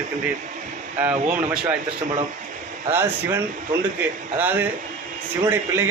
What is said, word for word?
இருக்கின்றேன். ஓம் நம சிவாய திருச்சிற்றம்பலம். அதாவது சிவன் தொண்டுக்கு, அதாவது சிவனுடைய பிள்ளைகள்